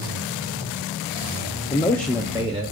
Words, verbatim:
The motion of beta